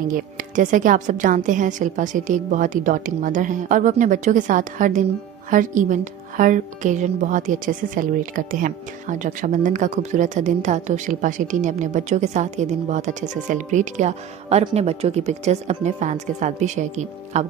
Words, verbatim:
जैसा कि आप सब जानते हैं, शिल्पा शेट्टी एक बहुत ही डॉटिंग मदर हैं और वो अपने बच्चों के साथ हर दिन, हर इवेंट, हर ओकेजन बहुत ही अच्छे से सेलिब्रेट करते हैं। आज रक्षाबंधन का खूबसूरत सा दिन था, तो शिल्पा शेट्टी ने अपने बच्चों के साथ ये दिन बहुत अच्छे से सेलिब्रेट किया और अपने बच्चों की पिक्चर्स अपने फैंस के साथ भी शेयर की। आपको